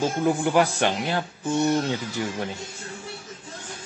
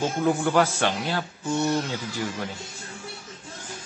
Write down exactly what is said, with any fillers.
dua puluh pasang ni apa punya kerja kau ni?